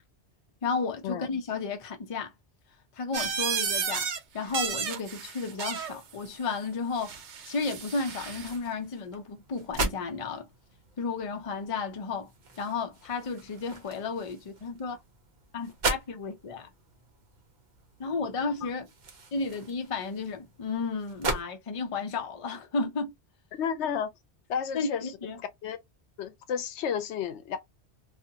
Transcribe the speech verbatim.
然后我就跟那小姐姐砍价，她跟我说了一个价，然后我就给她去的比较少。我去完了之后，其实也不算少，因为他们这儿人基本都不不还价，你知道吧？就是我给人还价了之后，然后他就直接回了我一句，他说 I'm happy with that。然后我当时心里的第一反应就是，嗯，妈呀，肯定还少了。但是确实感觉，这确实是两